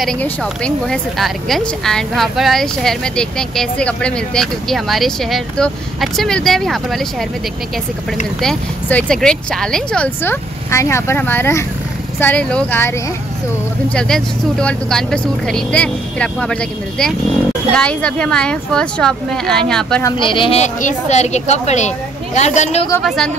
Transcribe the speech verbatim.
करेंगे शॉपिंग, वो है सितारगंज। एंड वहाँ पर वाले शहर में देखते हैं कैसे कपड़े मिलते हैं, क्योंकि हमारे शहर तो अच्छे मिलते हैं, यहाँ पर वाले शहर में देखते हैं कैसे कपड़े मिलते हैं। So it's a great challenge also. And यहाँ पर हमारा सारे लोग आ रहे हैं। सो so, अभी हम चलते हैं सूट वाली दुकान पे, सूट खरीदते हैं, फिर आपको वहाँ पर जाके मिलते हैं। गाइस अभी हम आए हैं फर्स्ट शॉप में एंड यहाँ पर हम ले रहे हैं इस सर के कपड़े। यार गन्नू को पसंद